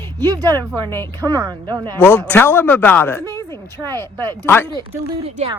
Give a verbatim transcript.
You've done it before, Nate. Come on, don't act. Well, tell him about it. It's amazing. Try it, but dilute I, it, dilute it down.